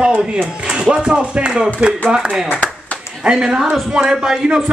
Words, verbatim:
Him. Let's all stand to our feet right now. Amen. I just want everybody, you know,